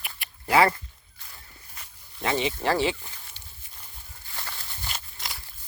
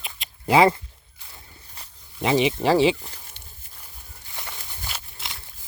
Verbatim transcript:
ยังยังอีกยังอีก